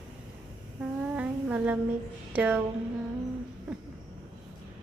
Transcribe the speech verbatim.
Hai, malamig daw.